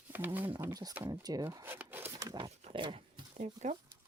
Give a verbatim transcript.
And I'm just going to do that there. There we go.